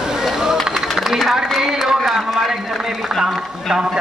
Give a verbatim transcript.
बिहार के ही लोग हमारे घर में भी काम काम